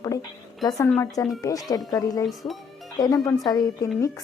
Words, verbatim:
આપણે લસણ મરચાંની પેસ્ટ એડ કરી લઈશું, તેને પણ સારી રીતે મિક્સ